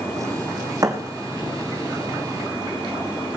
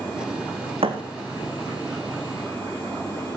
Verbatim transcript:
(no speech)